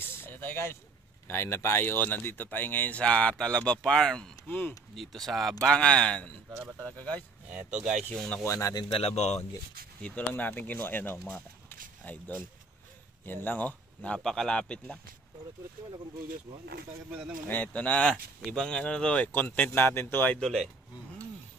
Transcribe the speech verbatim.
Kain na tayo guys. Kain na tayo. Nandito tayo ngayon sa Talaba Farm. Hmm. Dito sa Bangan. Talaba talaga guys. Ito guys yung nakuha natin talaba. Dito lang natin kinuha yan oh, mga idol. Yan lang oh. Napakalapit lang. Ito na. Ibang ano to eh. Content natin to idol eh.